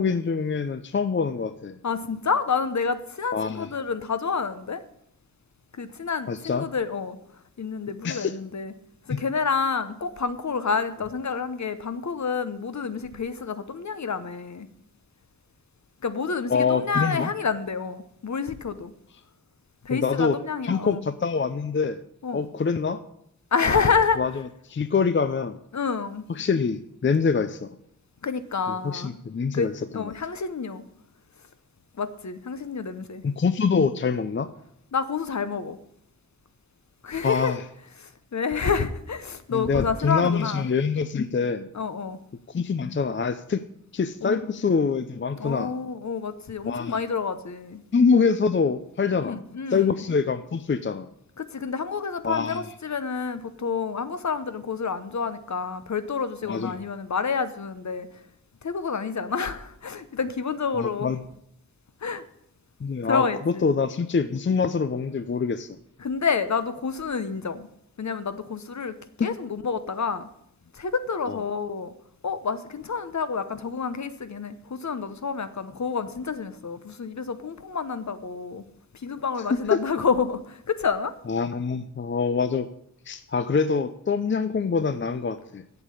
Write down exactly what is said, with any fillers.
한국인 중에는 처음 보는 것 같아. 아 진짜? 나는 내가 친한 아, 친구들은 다 좋아하는데? 그 친한 아 진짜? 친구들 어 있는데 무리가 있는데 그래서 걔네랑 꼭 방콕을 가야겠다고 생각을 한 게 방콕은 모든 음식 베이스가 다 똠양이라며. 그러니까 모든 음식에 어, 똠양의 그런가? 향이 난대요. 뭘 시켜도 베이스가 나도 똠양이라. 방콕 갔다가 왔는데, 어. 어, 그랬나? 맞아. 길거리 가면 응. 확실히 냄새가 있어. 어, 그니까 확실히 그 냄새가 그 있었던 어, 것 같아. 향신료 맞지? 향신료 냄새. 그럼 고수도 잘 먹나? 나 고수 잘 먹어. 아, 왜? 너 고사 내가 동남아시아 싫어하는구나. 여행 갔을 때 어 어. 고수 많잖아. 아, 특히 쌀국수에도 어, 많구나. 어, 맞지. 엄청 와, 많이 들어가지. 한국에서도 팔잖아. 응, 응. 쌀국수에 가면 고수 있잖아. 그치. 근데 한국에서 파는 와, 쌀국수집에는 보통 한국 사람들은 고수를 안 좋아하니까 별도로 주시거나 맞아. 아니면 말해야 주는데 태국은 아니지 않아? 일단 아, 기본적으로 난, 근데 아, 들어가 있지. 그것도 나 솔직히 무슨 맛으로 먹는지 모르겠어. 근데 나도 고수는 인정. 왜냐면 나도 고수를 이렇게 계속 못 먹었다가 최근 어, 들어서 어, 맛이 괜찮은데 하고 약간 적응한 케이스긴 해. 고수는 나도 처음에 약간 거부감 진짜 심했어. 무슨 입에서 퐁퐁만 난다고. 비누방울 맛이 난다고. 그렇지 않아? 아, 어, 맞아. 아, 그래도 똠양꿍보단 나은 것 같아.